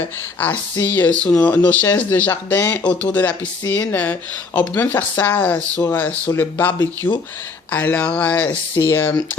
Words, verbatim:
assis euh, sur nos, nos chaises de jardin autour de la piscine. Euh, on peut même faire ça euh, sur, euh, sur le barbecue. Alors, euh, c'est euh,